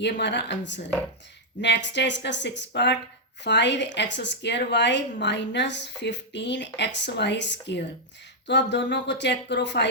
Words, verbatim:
ये हमारा आंसर है। नेक्स्ट है इसका six part, five x square Y minus fifteen x Y square. तो आप दोनों को चेक करो, फाइव